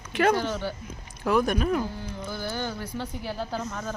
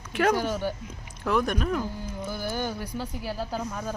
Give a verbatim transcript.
ಹೌದನ ಕ್ರಿಸ್ಮಸ್ಸಿಗೆ ಎಲ್ಲ ಥರ ಮಾಡ್ದಾರ